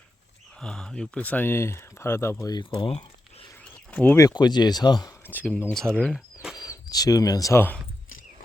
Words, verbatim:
아, 육백산이 바라다 보이고 오백고지에서 지금 농사를 지으면서